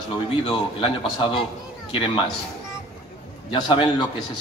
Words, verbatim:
Lo vivido el año pasado quieren más. Ya saben lo que se